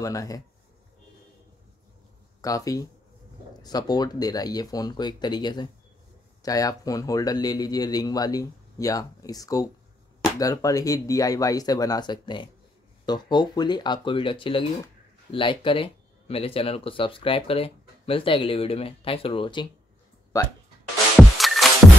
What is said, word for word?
बना है, काफ़ी सपोर्ट दे रहा है ये फ़ोन को एक तरीके से। चाहे आप फ़ोन होल्डर ले लीजिए रिंग वाली, या इसको घर पर ही डी आई वाई से बना सकते हैं। तो होपफुली आपको वीडियो अच्छी लगी हो, लाइक करें, मेरे चैनल को सब्सक्राइब करें। मिलता है अगले वीडियो में। Thanks for watching, bye.